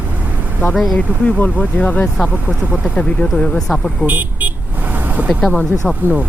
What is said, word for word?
তবে এইটুকুই বলবো, যেভাবে সাপোর্ট করছো প্রত্যেকটা ভিডিও, তো ওইভাবে সাপোর্ট করো। প্রত্যেকটা মানুষের স্বপ্ন